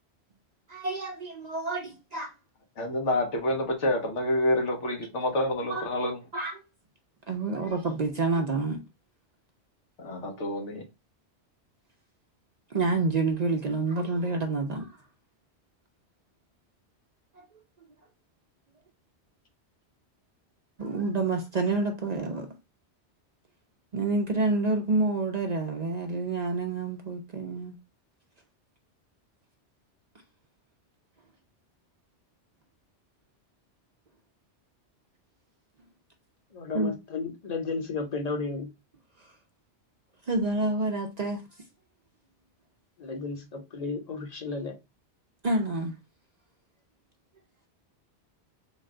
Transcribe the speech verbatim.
എന്താ നാട്ടിൽ പോയപ്പോ ചേട്ടനൊക്കെ കയറിയല്ലോ, പ്രീജിത്ത് മാത്രം നടന്നല്ലോ ഇത്ര നാള്. ഉറപ്പിച്ചാണ്, അതാണ് തോന്നി. ഞാൻ അഞ്ചു മണിക്ക് വിളിക്കണം എന്ന് പറഞ്ഞോണ്ട് കിടന്നതാണ്. ഉടമസ്ഥനെ ഇവിടെ പോയാവോ? ഞാൻ എനിക്ക് രണ്ടുപേർക്കും മോഡ് തരാവേ, അല്ലെങ്കിൽ ഞാനെങ്ങാൻ പോയി കഴിഞ്ഞാൽ എന്താ വരാത്തെ? ലെജൻസ് കപ്പില് ഒഫീഷ്യൽ അല്ലേ? ആണോ?